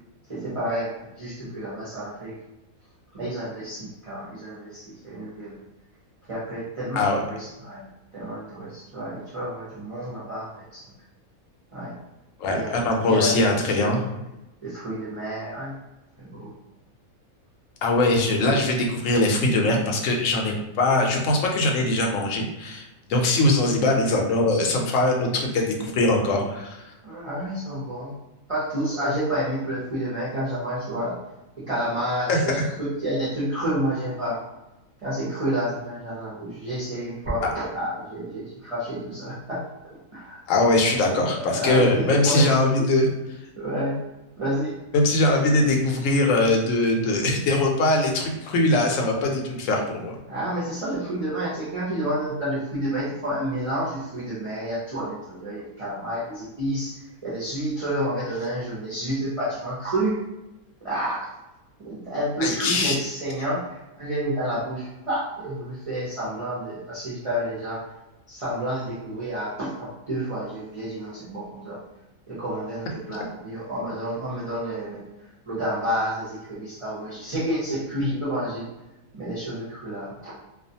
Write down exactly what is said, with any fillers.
C'est pareil, juste depuis la masse en Afrique. Mais ils ont investi quand ils ont investi, c'est une ville qui a fait tellement de touristes, ouais, tellement de touristes, tu vois, et tu vas voir du monde là-bas, ouais. Ouais, un endroit aussi attrayant. Les fruits de mer, hein, c'est beau. Ah ouais, je- là je vais découvrir les fruits de mer parce que j'en ai pas, je pense pas que j'en ai déjà mangé. Donc si aux Zanzibar ils en ont, euh, ça me fera un autre truc à découvrir encore. Ah, ils sont bons. Pas tous, ah, j'ai pas aimé le fruit de mer quand j'en mange, tu vois, les calamars, les trucs, trucs- il y a des trucs crus, moi j'aime pas. Quand c'est cru là, ça me met dans la bouche. J'ai essayé une fois, ah, j'ai j'ai- j'ai craché tout ça. Ah ouais, je suis d'accord parce Ah, que c'est même si j'ai envie bon. de, Ouais, vas-y. même si j'ai envie de découvrir euh, de, de- des repas, les trucs crus là, ça va pas du tout le faire pour moi. Ah, mais c'est ça le fruit de mer. C'est quand tu demandes dans le fruit de mer, il faut un mélange du fruit de mer. Il y a tout à l'intérieur. Il y a des calamars, il y a des épices, il y a des huîtres. On met dedans un jour des huîtres pratiquement crues. Ah, un peu cru, mais saignant. J'ai mis dans la bouche. Ah, et je me fais semblant de. Parce que j'étais avec les gens, semblant de découvrir. Ah, deux fois, j'ai j'ai dit non, c'est bon comme ça. J'ai commandé un autre plat. Et on me donne, on me donne euh, l'eau d'ambasse, les écrevisses là. Je sais que c'est cuit, je peux manger. Mais les choses crues là.